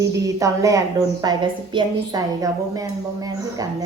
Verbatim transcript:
ดีๆตอนแรกโดนไปก็สิเปลี่ยนนิสัยกับบ่แม่นบ่แม่นคือกัน